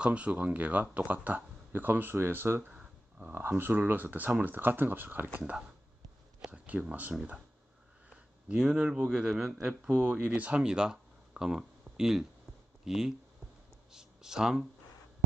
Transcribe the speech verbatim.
함수 관계가 똑같다. 이 함수에서 어, 함수를 넣었을 때 삼분의 때 같은 값을 가리킨다. 자, 기억 맞습니다. 니은을 보게 되면 에프 일이 삼이다. 그러면 일, 이, 삼,